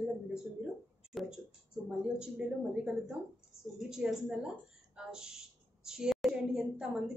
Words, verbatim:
వీడియోస్లో మీరు చూడొచ్చు. సో మళ్ళీ వచ్చే వీడియోలో మళ్ళీ కలుద్దాం. సో మీరు చేయాల్సిందల్లా షేర్ చేయండి, ఎంతమందికి